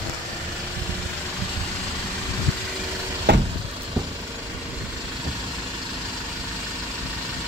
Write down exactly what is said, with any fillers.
(no speech)